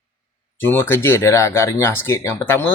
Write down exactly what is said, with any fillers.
Cuma kerja dia lah agak renyah sikit. Yang pertama,